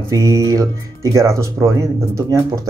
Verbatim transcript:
V tiga ratus Pro ini bentuknya portable